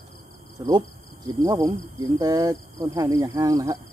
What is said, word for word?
สรุปกินครับผมกินแต่ค่อนข้างในอย่างห้างนะฮะ